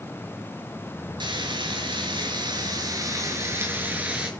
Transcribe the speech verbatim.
(no speech)